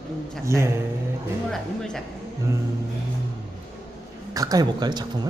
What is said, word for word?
자체 예. 인물 인물 작품. 음. 가까이 볼까요 작품을?